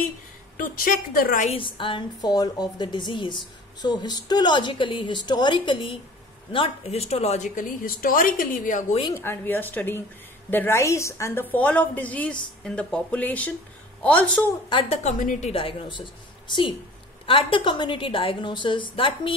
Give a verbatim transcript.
to check the rise and fall of the disease. So histologically, historically, not histologically, historically we are going and we are studying the rise and the fall of disease in the population. Also at the community diagnosis. See, at the community diagnosis, that means